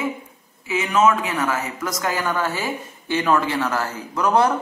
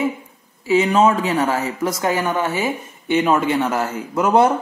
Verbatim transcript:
ए not घेणार आहे, plus काय घेणार आहे, ए नॉट घेणार आहे, बरोबर.